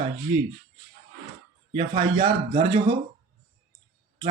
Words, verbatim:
चाहिए। F I R दर्ज हो,